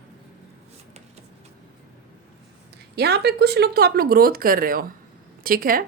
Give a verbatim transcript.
यहाँ पे कुछ लोग तो आप लोग ग्रोथ कर रहे हो, ठीक है,